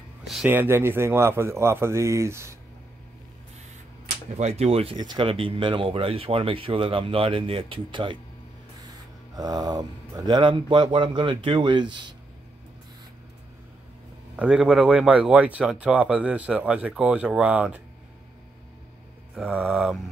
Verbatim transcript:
sand anything off of off of these. If I do, it's, it's going to be minimal, but I just want to make sure that I'm not in there too tight. Um, and then I'm what, what I'm going to do is, I think I'm going to lay my lights on top of this as it goes around. Um,